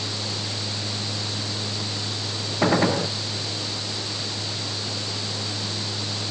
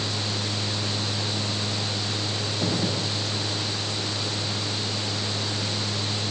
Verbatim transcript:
(no speech)